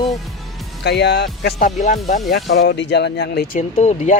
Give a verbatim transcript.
kayak kestabilan ban ya. Kalau di jalan yang licin tuh dia